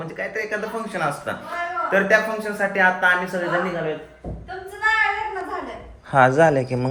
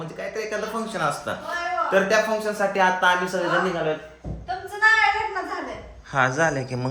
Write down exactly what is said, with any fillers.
म्हणजे काहीतरी एखादं फंक्शन असतं, तर त्या फंक्शनसाठी आता आम्ही सगळेजण निघालोय. हा झालंय की मग